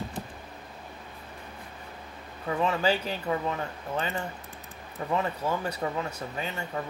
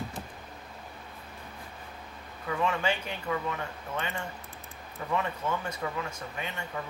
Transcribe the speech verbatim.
Carvana Macon, Carvana Atlanta, Carvana Columbus, Carvana Savannah, Carvana